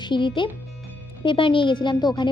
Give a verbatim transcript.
সিঁড়িতে পেপার নিয়ে গেছিলাম, তো ওখানে